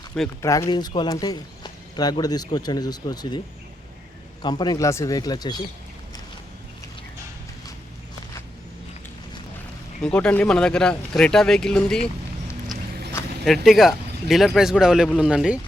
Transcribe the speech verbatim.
మీకు ట్రాక్ తీసుకోవాలంటే ట్రాక్ కూడా తీసుకోవచ్చండి. చూసుకోవచ్చు, ఇది కంపెనీ గ్లాస్ వెహికల్ వచ్చేసి. ఇంకోటండి, మన దగ్గర క్రెటా వెహికల్ ఉంది, ఎర్టిగా డీలర్ ప్రైస్ కూడా అవైలబుల్ ఉందండి.